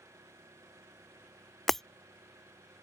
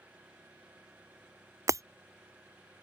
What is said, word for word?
(no speech)